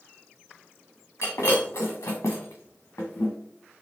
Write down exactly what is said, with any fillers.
(no speech)